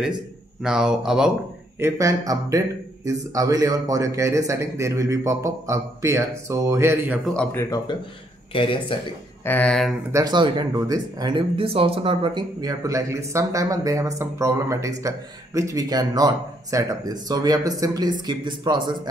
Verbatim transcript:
Now about if an update is available for your carrier setting, there will be pop-up appear. So here you have to update of your carrier setting, and that's how you can do this. And if this also not working, we have to likely sometime and they have some problematic stuff which we cannot set up this. So we have to simply skip this process